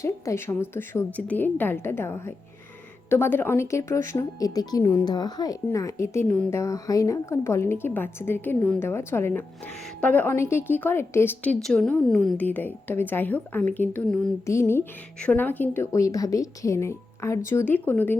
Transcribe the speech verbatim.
তাই সমস্ত সবজি দিয়ে ডালটা দেওয়া হয়। তোমাদের অনেকের প্রশ্ন, এতে কি নুন দেওয়া হয়? না, এতে নুন দেওয়া হয় না, কারণ বলে নাকি বাচ্চাদেরকে নুন দেওয়া চলে না। তবে অনেকে কি করে, টেস্টির জন্য নুন দিয়ে দেয়। তবে যাই হোক, আমি কিন্তু নুন দিইনি, সোনাও কিন্তু ওইভাবেই খেয়ে নেয়। আর যদি কোনো দিন